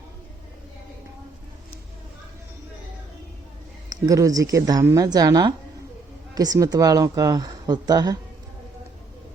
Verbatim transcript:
गुरु जी के धाम में जाना किस्मत वालों का होता है।